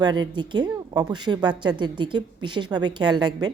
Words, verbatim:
পরিবারের দিকে, অবশ্যই বাচ্চাদের দিকে বিশেষভাবে খেয়াল রাখবেন।